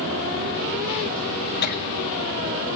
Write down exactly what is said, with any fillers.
(no speech)